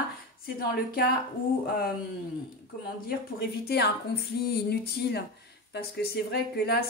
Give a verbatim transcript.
c'est dans le cas où, euh, comment dire, pour éviter un conflit inutile. Parce que c'est vrai que là,